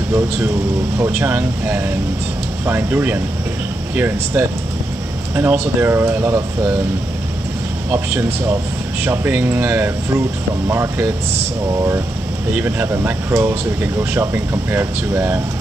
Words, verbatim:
Go to Ko Chang and find durian here instead. And also there are a lot of um, options of shopping uh, fruit from markets, or they even have a macro, so you can go shopping compared to a